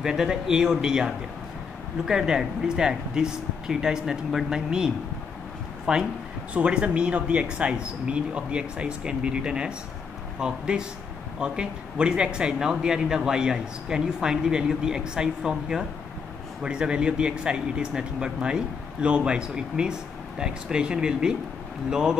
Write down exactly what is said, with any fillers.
whether the A or D are there. Look at that. What is that? This theta is nothing but my mean. Fine. So what is the mean of the exercise? Mean of the exercise can be written as of this. Okay. What is the xi? Now they are in the yi. So can you find the value of the xi from here? What is the value of the xi? It is nothing but my log y. So it means the expression will be log